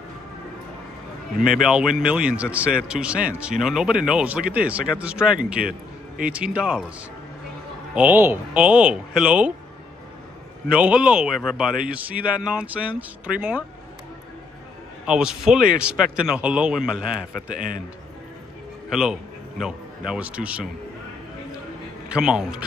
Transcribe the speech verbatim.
Maybe I'll win millions at say two cents. You know, nobody knows. Look at this. I got this Dragon Kid. eighteen dollars. Oh, oh, hello? No hello, everybody. You see that nonsense? Three more? I was fully expecting a hello in my life at the end. Hello. No, that was too soon. Come on.